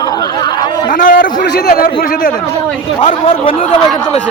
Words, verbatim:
না না আর পুলিশে দেন আর পুলিশে দেন আর বর বন্ধ দেবে চলেছে